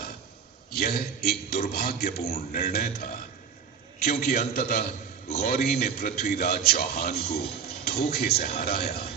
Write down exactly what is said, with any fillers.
यह एक दुर्भाग्यपूर्ण निर्णय था, क्योंकि अंततः गौरी ने पृथ्वीराज चौहान को धोखे से हराया।